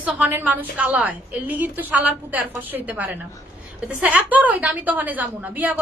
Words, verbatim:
হনের মানুষ কালা হয়, এর লিগির তো শালার পুতে আর ফস হইতে পারে না। এত রইদ আমি তো হনে যাবো না বিয়া